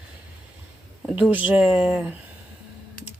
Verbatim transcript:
дуже